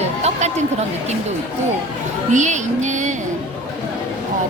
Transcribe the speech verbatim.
떡 같은 그런 느낌도 있고 위에 있는 어,